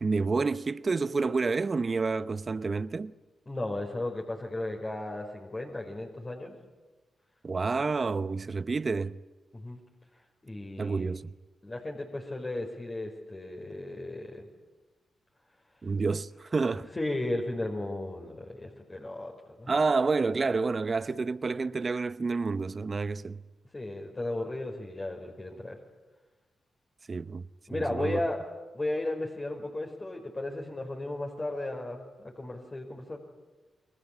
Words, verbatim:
¿Nevó en Egipto? ¿Eso fue una pura vez o nieva constantemente? No, es algo que pasa creo que cada cincuenta, quinientos años. ¡Wow! Y se repite. Ujú. Está curioso. Y la gente pues suele decir este... Un dios. Sí, el fin del mundo y esto que lo otro, ¿no? Ah, bueno, claro, bueno, cada cierto tiempo la gente le hago en el fin del mundo, eso, nada que hacer. Sí, están aburridos y ya lo quieren traer. Sí, po, sí, Mira, voy supongo. a, voy a ir a investigar un poco esto y ¿te parece si nos reunimos más tarde a, a conversar, seguir conversando?